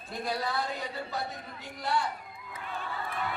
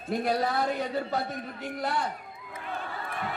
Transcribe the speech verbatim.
நீங்க எல்லாரும் எதிர்பார்த்துட்டு இருக்கீங்களா?